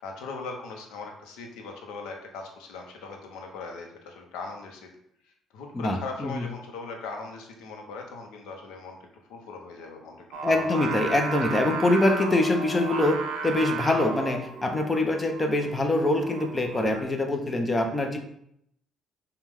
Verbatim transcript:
আ ছোটবেলার কোনো স আমার একটা স্মৃতি বা ছোটবেলায় একটা কাজ করছিলাম সেটা হয়তো মনে করায় দেয় যেটা আসলে একটা আনন্দের স্মৃতি। তো হুট করে বাহ! খারাপ হু, সময়ে হু। যখন ছোটবেলার একটা আনন্দের স্মৃতি মনে করায় তখন কিন্তু আসলে মনটা একটু ফুরফুরা হয়ে যায় বা মনটা একটু ভালো লাগে। একদমই তাই, একদমই তাই। এবং পরিবার কিন্তু এইসব বিষয়গুলোতে বেশ ভালো। মানে আপনার পরিবার যে একটা বেশ ভালো রোল কিন্তু প্লে করে। আপনি যেটা বলছিলেন যে আপনার জি